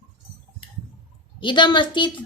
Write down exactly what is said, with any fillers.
इदमस्ति